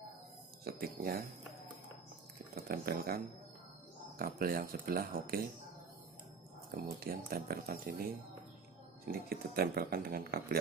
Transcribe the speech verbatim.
sticknya kita tempelkan, kabel yang sebelah oke, kemudian tempelkan sini, sini kita tempelkan dengan kabel